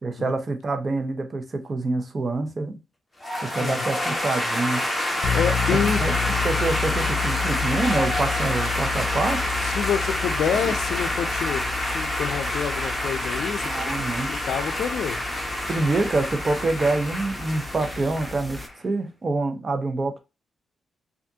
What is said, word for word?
Deixa ela fritar bem ali, depois que você cozinha a sua ânsia, você dá até fritadinha. É, e você quer que eu cozinhe, né? O passo a passo. Se você puder, se não for te, te interromper alguma coisa aí, se não ficar, eu vou querer. Primeiro, cara, você pode pegar aí um, um papel, uma caneta, você, ou um, abre um bloco